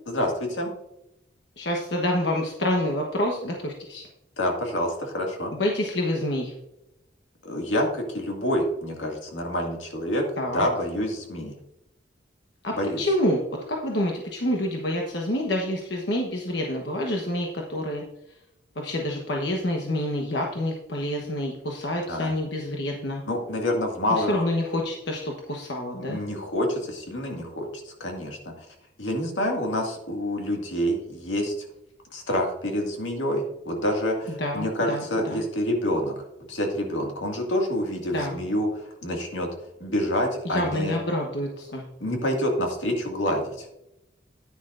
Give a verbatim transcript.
Здравствуйте. Щас задам вам странный вопрос, готовьтесь. Да, пожалуйста, хорошо. Боитесь ли вы змей? Э, я, как и любой, мне кажется, нормальный человек, да, Так. боюсь змей. А Боюсь. почему? Вот как вы думаете, почему люди боятся змей, даже если змеи безвредны? Бывают же змеи, которые вообще даже полезные, змеиный яд у них полезный, кусаются Да. они безвредно. Ну, наверно, в Но всё равно малых не хочется, чтоб кусало, да? Не хочется, сильно не хочется, конечно. Я не знаю, у нас, у людей есть страх перед змеей. Вот даже, мне Да, да, кажется, да. если ребенок, вот взять ребенка, он же тоже, увидев Да. змею, начнет бежать, а Явно не не обрадуется. не пойдет навстречу гладить.